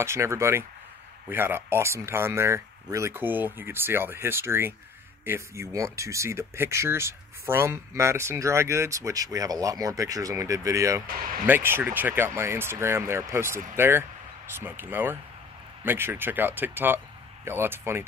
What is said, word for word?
Watching everybody. We had an awesome time there. Really cool. You get to see all the history. If you want to see the pictures from Madison Dry Goods, which we have a lot more pictures than we did video, make sure to check out my Instagram. They are posted there. Smokey Mower. Make sure to check out TikTok. Got lots of funny